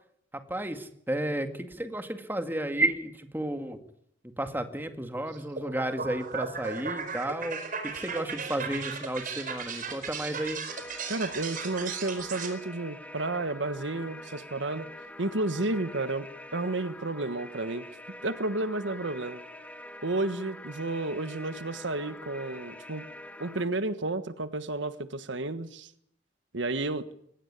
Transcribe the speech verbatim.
Rapaz, é, o que que você gosta de fazer aí, tipo, um passatempos, hobbies, uns lugares aí pra sair e tal? O que que você gosta de fazer no final de semana? Me conta mais aí. Cara, eu, ultimamente tenho gostado muito de praia, barzinho, essas paradas. Inclusive, cara, eu arrumei um problemão pra mim. É problema, mas não é problema. Hoje, vou, hoje de noite eu vou sair com, tipo, um primeiro encontro com a pessoa nova que eu tô saindo. E aí eu